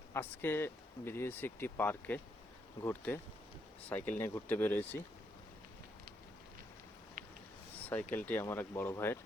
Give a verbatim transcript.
আজকে বেরিয়েছি একটি পার্কে ঘুরতে, সাইকেল নিয়ে ঘুরতে বেরিয়েছি। সাইকেলটি আমার এক বড় ভাইয়ের।